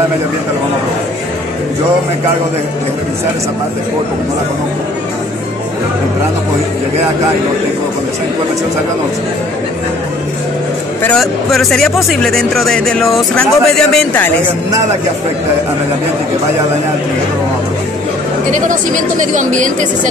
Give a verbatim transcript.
El medio ambiente lo vamos a probar. Yo me encargo de, de revisar esa parte del cuerpo, porque no la conozco. Temprano pues llegué acá y no tengo con esa información salga anoche. Pero, pero sería posible dentro de, de los rangos nada medioambientales. Que, nada que afecte al medio ambiente y que vaya a dañar el que lo vamos a probar. ¿Tiene conocimiento medioambiente si se